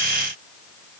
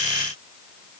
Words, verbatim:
(no speech)